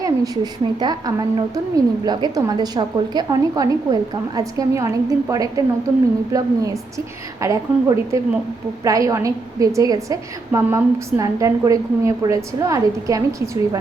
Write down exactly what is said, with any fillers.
আমি সুস্মিতা, আমার নতুন মিনি ব্লগে তোমাদের সকলকে অনেক অনেক ওয়েলকাম। আজকে আমি অনেক দিন পরে একটা নতুন মিনি ব্লগ নিয়ে এসেছি। আর এখন ঘড়িতে প্রায় অনেক বেজে গেছে। মাম্মাম স্নান টান করে ঘুমিয়ে পড়েছিল, আর এদিকে আমি খিচুড়ি